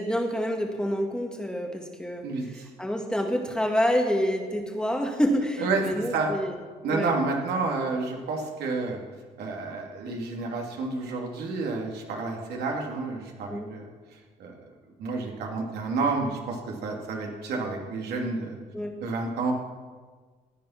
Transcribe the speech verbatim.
C'est bien quand même de prendre en compte, heu, parce Oui. qu'avant c'était un peu travail et tais-toi. Ouais, c'est Maintenant ça. c'est Non, non, ouais. maintenant, heu, je pense que, heu, les générations d'aujourd'hui, heu, je parle assez large, hein, je parle Mmh. de, heu, moi j'ai quarante et un ans, mais je pense que ça ça va être pire avec les jeunes de Ouais. de vingt ans.